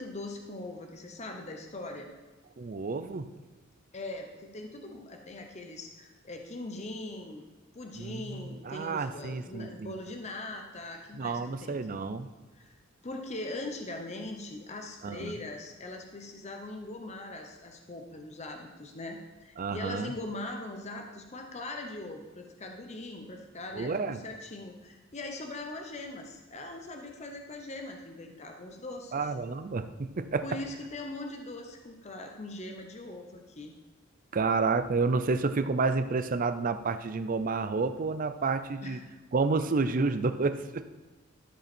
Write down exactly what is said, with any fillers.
do doce com ovo aqui, você sabe da história? Com ovo? É, porque tem tudo, tem aqueles é, quindim, Hum, pudim, tem os, ah, sim, sim, na- bolo sim. de nata, que mais Não, que não sei tem? não. Porque antigamente as Aham. freiras elas precisavam engomar as, as roupas, os hábitos, né? E elas Aham. engomavam os hábitos com a clara de ovo, para ficar durinho, para ficar, né, Ué? tudo certinho. E aí sobravam as gemas. Ela não sabia o que fazer com as gemas, inventavam os doces. Caramba! Por isso que tem um monte de doce com, clara, com gema de ovo aqui. Caraca, eu não sei se eu fico mais impressionado na parte de engomar a roupa ou na parte de como surgiu os dois.